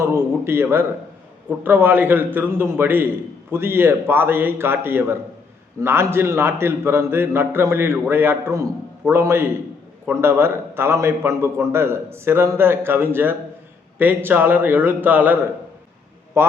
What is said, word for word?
ஊட்டியவர், குற்றவாளிகள் திருந்தும்படி புதிய பாதையை காட்டியவர். நாஞ்சில் நாட்டில் பிறந்து நற்றமிழில் உரையாற்றும் புலமை கொண்டவர், தலைமை பண்பு கொண்ட சிறந்த கவிஞர், பேச்சாளர், எழுத்தாளர்.